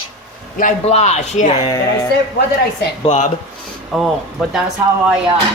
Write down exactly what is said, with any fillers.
Like blush, yeah. yeah. Did I say, what did I say? Blob. Oh, but that's how I uh,